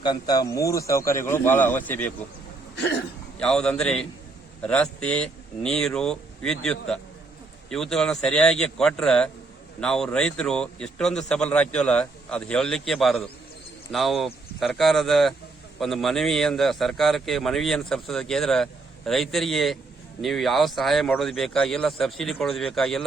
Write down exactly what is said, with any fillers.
ಅಂತ ಮೂರು ಸೌಕರ್ಯಗಳು ಬಹಳ ಅವಶ್ಯ ಬೇಕು. ಯಾವುದಂದ್ರೆ ರಸ್ತೆ, ನೀರು, ವಿದ್ಯುತ್. ಇವುಗಳನ್ನ ಸರಿಯಾಗಿ ಕೊಟ್ರೆ ನಾವು ರೈತರು ಎಷ್ಟೊಂದು ಸಬಲರಾಗ್ತೀವಲ್ಲ ಅದು ಹೇಳಲಿಕ್ಕೆ ಬಾರದು. ನಾವು ಸರ್ಕಾರದ ಒಂದು ಮನವಿಯಿಂದ ಸರ್ಕಾರಕ್ಕೆ ಮನವಿಯನ್ನು ಸಲ್ಲಿಸೋದಕ್ಕೆ ರೈತರಿಗೆ ನೀವು ಯಾವ ಸಹಾಯ ಮಾಡೋದು ಬೇಕಾಗಿಲ್ಲ, ಸಬ್ಸಿಡಿ ಕೊಡೋದು ಬೇಕಾಗಿಲ್ಲ.